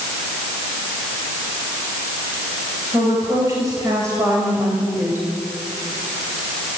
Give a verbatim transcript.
Her reproaches cast far on my conviction.